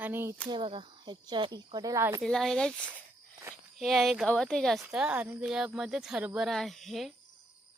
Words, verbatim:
आणि इथे बघा ह्याच्या इकडे लावलेलं आहे गाईज, हे आहे गवत आहे जास्त आणि त्याच्यामध्येच हरभरा आहे.